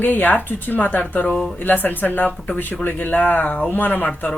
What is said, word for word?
ಯಾರು ಚುಚ್ಚಿ ಮಾತಾಡ್ತಾರೋ ಇಲ್ಲ ಸಣ್ಣ ಸಣ್ಣ ಪುಟ್ಟ ವಿಷಯಗಳಿಗೆಲ್ಲ ಅವಮಾನ ಮಾಡ್ತಾರೋ